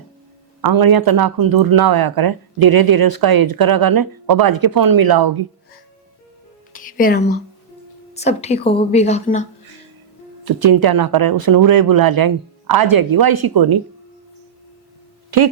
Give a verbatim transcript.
आंगलियां तो नाखून दूर ना होया करे, धीरे धीरे उसका एज करा करने और बाज के फोन मिलाओगी। फिर अम्मा सब ठीक हो भी ना? तो चिंता ना करे, उसने उरे बुला जाएंगे, आ जाएगी, वो ऐसी को नहीं।